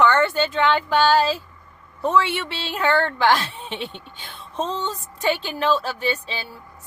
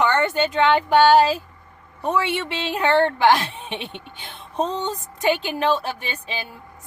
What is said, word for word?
cars that drive by? Who are you being heard by? Who's taking note of this and